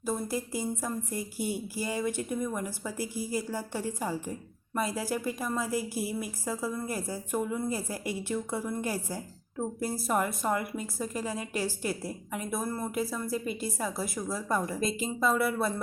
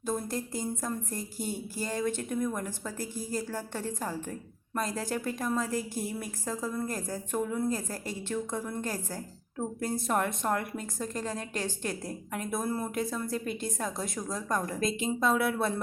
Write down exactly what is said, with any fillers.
दोन ते तीन चमचे घी, घीऐवजी तुम्ही वनस्पती घी घेतलात तरी चालतोय. मैद्याच्या पिठामध्ये घी मिक्स करून घ्यायचं आहे, चोलून घ्यायचं आहे, एकजीव करून घ्यायचं आहे. To pin salt, salt mix केल्याने टेस्ट येते. आणि दोन मोठे चमचे पिठी साखर, sugar powder, baking powder one